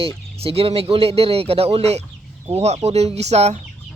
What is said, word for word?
Sige pa mig uli dire kada uli kuha po diri gisa.